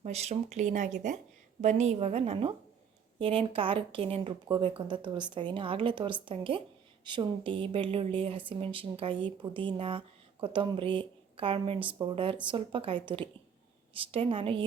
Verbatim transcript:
Mushroom ಕ್ಲೀನಾಗಿದೆ. ಬನ್ನಿ ಇವಾಗ ನಾನು ಏನೇನು ಖಾರಕ್ಕೆ ಏನೇನು ರುಬ್ಕೋಬೇಕು ಅಂತ ತೋರಿಸ್ತಾ ಇದ್ದೀನಿ. ಆಗಲೇ ತೋರಿಸ್ದಂಗೆ ಶುಂಠಿ, ಬೆಳ್ಳುಳ್ಳಿ, ಹಸಿಮೆಣಸಿನ್ಕಾಯಿ, ಪುದೀನ, ಕೊತ್ತಂಬರಿ, ಕಾಳುಮೆಣಸು ಪೌಡರ್, ಸ್ವಲ್ಪ ಕಾಯಿ ತುರಿ, ಇಷ್ಟೇ ನಾನು ಈ